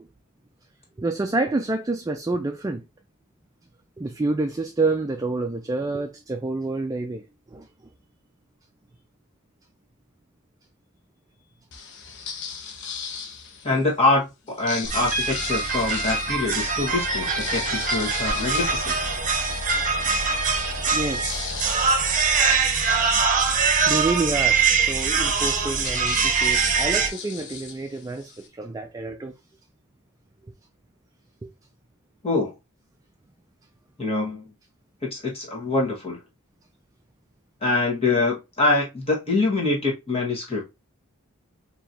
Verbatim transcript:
The societal structures were so different. The feudal system, the role of the church, the whole world away. And the art and architecture from that period is so distinct. The cathedrals are magnificent. Yes, they really are. So interesting and intricate. I like looking at illuminated manuscripts from that era too. Oh, you know, it's it's wonderful. And uh, I the illuminated manuscript.